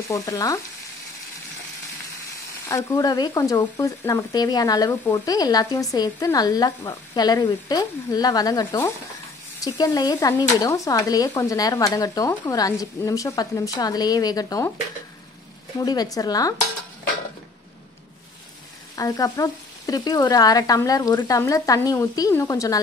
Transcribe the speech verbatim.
போட்டுடலாம். அது கூடவே கொஞ்சம் உப்பு நமக்கு தேவையான அளவு போட்டு எல்லாத்தையும் சேர்த்து நல்லா கிளறி விட்டு நல்லா வதங்கட்டும். சிக்கன்லேயே தண்ணி விடும், ஸோ அதுலேயே கொஞ்சம் நேரம் வதங்கட்டும். ஒரு அஞ்சு நிமிஷம் பத்து நிமிஷம் அதுலேயே வேகட்டும். மூடி வச்சிடலாம். அதுக்கப்புறம் திருப்பி ஒரு அரை டம்ளர் ஒரு டம்ளர் தண்ணி ஊற்றி இன்னும் கொஞ்சம் நல்லா